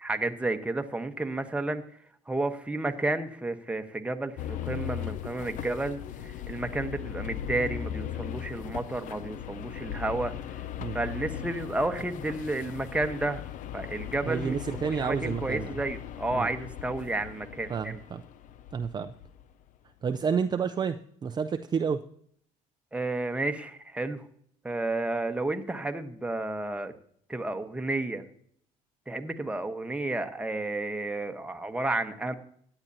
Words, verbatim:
حاجات زي كده. فممكن مثلا هو في مكان في في في جبل، في قمة من قمم الجبل، المكان ده بيبقى متداري، ما بيوصلوش المطر، ما بيوصلوش الهواء، مم. فالنسر بيبقى واخد ال- المكان ده، فالجبل هيجي نسر تاني مش عاوز أماكن المكان كويسة ده. زيه، اه مم. عايز استولي على فاهم المكان. فاهم. انا فاهم. طيب اسألني انت بقى شوية، انا سألتك كتير قوي. آه ماشي، حلو. آه لو انت حابب آه تبقى أغنية، تحب تبقى أغنية آه عبارة عن